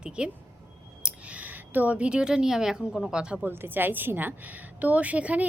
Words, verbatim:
থেকে। তো ভিডিওটা নিয়ে আমি এখন কোনো কথা বলতে চাইছি না। তো সেখানে